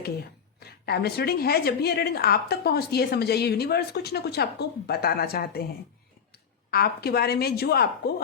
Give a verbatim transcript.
सके। Timeless reading है, जब भी ये रीडिंग आप तक पहुंचती है समझ आइए यूनिवर्स कुछ ना कुछ आपको बताना चाहते हैं, आपके बारे में जो आपको